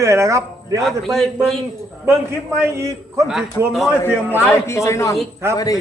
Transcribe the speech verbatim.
เลยนะครับเดี๋ยวจะไปเบิ้งเบิ้งคลิปใหม่อีกคนที่ชวนน้อยเสียมหลายพี่ใส่น้องครับ